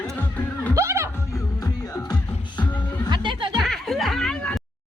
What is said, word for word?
Tuh, tuh. Ada saja.